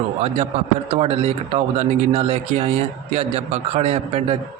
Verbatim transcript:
ਅੱਜ ਆਪਾਂ ਫਿਰ ਤੁਹਾਡੇ ਲਈ ਇੱਕ ਟੌਪ ਦਾ ਨਗੀਨਾ ਲੈ ਕੇ ਆਏ ਹਾਂ ਤੇ ਅੱਜ ਆਪਾਂ ਖੜੇ ਹਾਂ ਪਿੰਡ